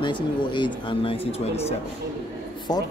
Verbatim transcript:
nineteen oh eight and nineteen twenty-seven. Ford